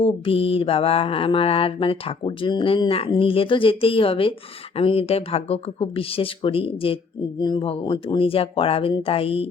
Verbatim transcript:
খুব ভিড় বাবা, আমার আর মানে ঠাকুর না নিলে তো যেতেই হবে। আমি এটা ভাগ্যকে খুব বিশ্বাস করি যে উনি যা করাবেন তাই